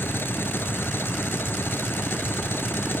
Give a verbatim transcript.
(no speech)